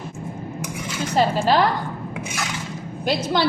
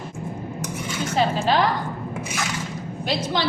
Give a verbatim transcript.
చూసారు కదా veg Manchuria